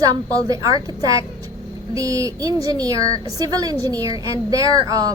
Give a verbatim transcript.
example, the architect, the engineer, civil engineer, and their um,